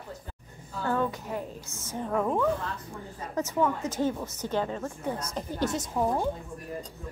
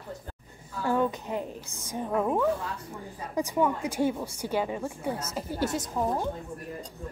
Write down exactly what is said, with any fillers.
Okay, so let's walk the tables together. Look at this. I think, is this Hall?